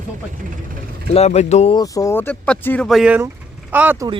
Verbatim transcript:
ਲੈ ਬਈ ਦੋ ਸੌ ਤੇ ਪੱਚੀ ਰੁਪਏ ਨੂੰ ਆ ਤੂੜੀ